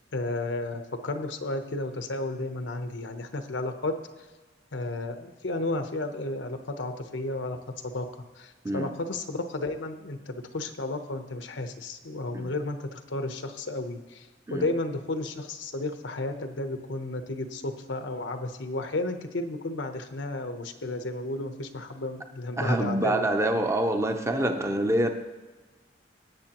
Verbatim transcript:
آه، فكرني بسؤال كده وتساؤل دايما عندي. يعني احنا في العلاقات آه، في انواع، في عل- علاقات عاطفيه وعلاقات صداقه. في مم. علاقات الصداقه دايما انت بتخش العلاقه وانت مش حاسس، او من غير ما انت تختار الشخص قوي. ودايما مم. دخول الشخص الصديق في حياتك ده بيكون نتيجه صدفه او عبثي، واحيانا كتير بيكون بعد خناقه او مشكله. زي ما بيقولوا مفيش محبه الا من بعد بعد عداوه. عداوة، اه والله فعلا انا ليا